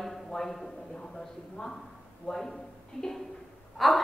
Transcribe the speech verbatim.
Y होगा यहाँ पर सिग्मा वाई, ठीक है। अब